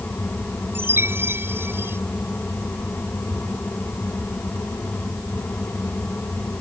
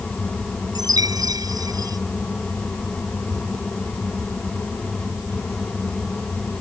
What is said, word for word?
(no speech)